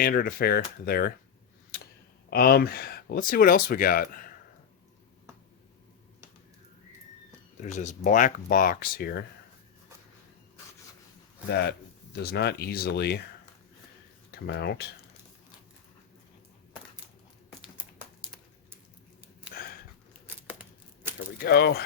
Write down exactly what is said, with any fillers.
standard affair there. Um, let's see what else we got. There's this black box here that does not easily come out. There we go.